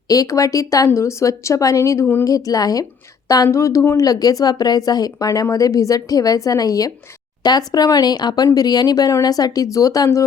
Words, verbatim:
एक वाटी तांदूळ स्वच्छ पाण्याने धुवून घेतला आहे. तांदूळ धुवून लगेच वापरायचा आहे, पाण्यामध्ये भिजत ठेवायचा नाही आहे. त्याचप्रमाणे आपण बिर्याणी बनवण्यासाठी जो तांदूळ